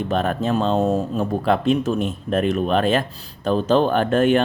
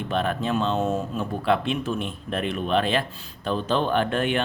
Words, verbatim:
ibaratnya mau ngebuka pintu nih dari luar ya, tahu-tahu ada yang